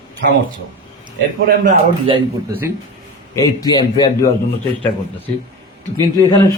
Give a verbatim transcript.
সামর্থ্য। এরপরে আমরা আরও ডিজাইন করতেছি, এই ট্রিয়ার ট্রিয়ার দেওয়ার জন্য চেষ্টা করতেছি, কিন্তু এখানে